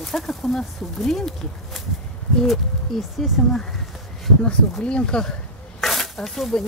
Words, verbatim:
Так как у нас суглинки, и, естественно, на суглинках особо